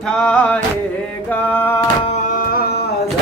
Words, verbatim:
ठाएगा।